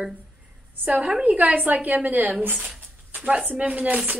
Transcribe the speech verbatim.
So how many of you guys like M and M's? Brought some M and M's